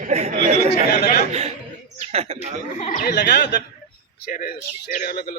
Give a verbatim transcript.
लगाओ share share अलग अलग